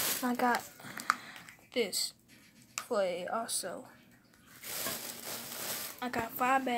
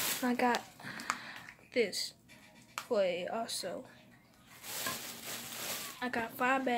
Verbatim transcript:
I got this for it also. I got five bags.